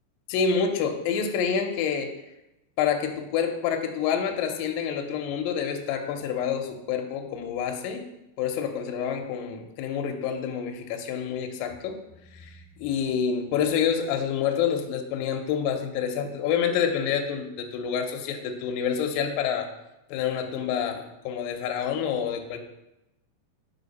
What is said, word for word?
Sí, mucho. Ellos creían que para que tu cuerpo, para que tu alma trascienda en el otro mundo, debe estar conservado su cuerpo como base. Por eso lo conservaban con, tenían un ritual de momificación muy exacto. Y por eso ellos a sus muertos les, les ponían tumbas interesantes. Obviamente dependía de tu, de tu lugar social, de tu nivel social para tener una tumba como de faraón o de cual-